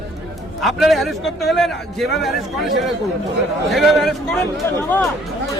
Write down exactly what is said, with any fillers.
আপনারা অ্যারেস্ট করতে হলে যেভাবে অ্যারেস্ট করেন সেভাবে করুন, সেভাবে অ্যারেস্ট করুন।